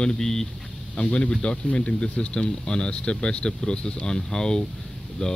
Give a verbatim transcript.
I'm going to be I'm going to be documenting this system on a step-by-step process on how the